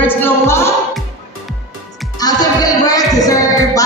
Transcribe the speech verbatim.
Words go on. How's everybody work? Is there